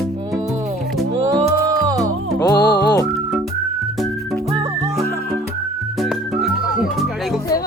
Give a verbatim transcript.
오. 오. 야 이거